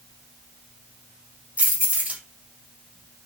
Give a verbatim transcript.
(no speech)